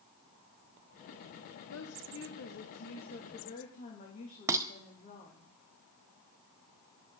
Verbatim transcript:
Those few visits use up the very time I usually spend in drawing.